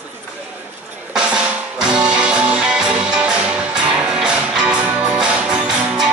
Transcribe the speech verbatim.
(no speech)